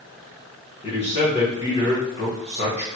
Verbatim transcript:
It is said that Peter took such